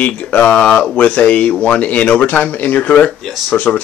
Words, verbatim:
uh, with a one in overtime in your career? Yes. First overtime.